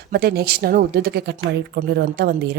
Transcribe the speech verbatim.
ಮತ್ತು ನೆಕ್ಸ್ಟ್ ನಾನು ಉದ್ದದಕ್ಕೆ ಕಟ್ ಮಾಡಿ ಇಟ್ಕೊಂಡಿರುವಂಥ ಒಂದು